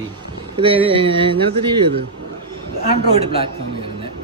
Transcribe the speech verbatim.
ഇത് എങ്ങനത്തെ T V അത്? ആൻഡ്രോയിഡ് പ്ലാറ്റ്ഫോമിൽ വരുന്നത്.